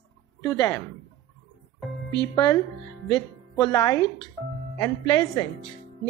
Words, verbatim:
to them. People with polite and pleasant